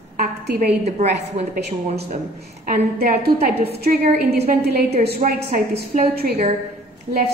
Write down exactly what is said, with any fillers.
activate the breath when the patient wants them. And there are two types of trigger in these ventilators. Right side is flow trigger, left